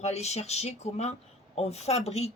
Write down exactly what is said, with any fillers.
pour aller chercher comment on fabrique